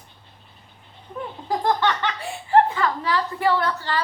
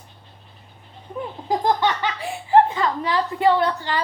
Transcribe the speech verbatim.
ถามหน้าเปรี้ยวแล้วครับ